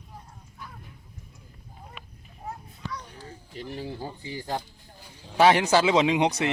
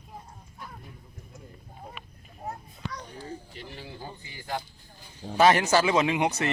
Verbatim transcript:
เห็นหนึ่งหกสี่สัตว์ตาเห็นสัตว์เลยบ่หนึ่งหกสี่